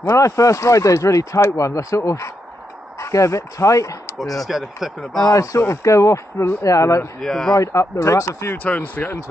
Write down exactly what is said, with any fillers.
When I first ride those really tight ones, I sort of go a bit tight. What's yeah. scared of clipping a bar? And I sort of go off the, yeah, yeah. like yeah. ride up the rut. It takes a few turns to get into